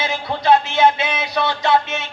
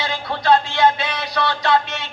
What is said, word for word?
খোঁচা দিয়ে দেশ ও জাতির